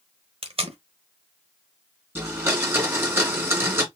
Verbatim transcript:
(no speech)